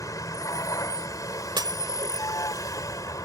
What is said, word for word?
(no speech)